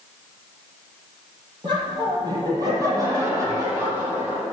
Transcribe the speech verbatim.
(no speech)